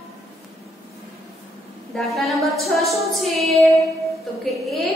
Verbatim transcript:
દાખલા નંબર છ શું છે તો કે એક